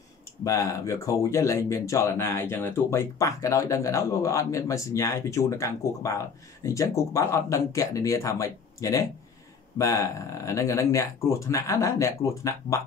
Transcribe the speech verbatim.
và việc khâu rất là miền cho là này chẳng là tụ bay pa cái đó đăng cái đó có ăn miền mà sinh nhai bị chu nó càng cua các bạn nên chắc cua các bạn ăn đăng kẹt này nè thà mày vậy đấy và đang ở đang nè cua thằng nã đó nè cua thằng nã bạn